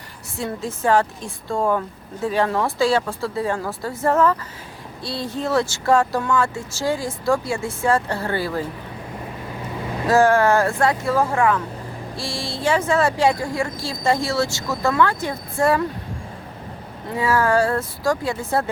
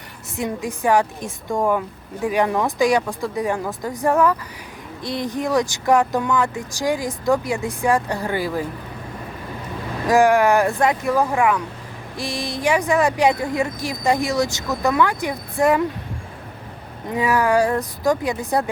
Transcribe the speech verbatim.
сімдесят і сто дев'яносто, я по сто дев'яносто взяла. І гілочка томати черрі сто п'ятдесят гривень е, за кілограм. І я взяла п'ять огірків та гілочку томатів, це е, сто п'ятдесят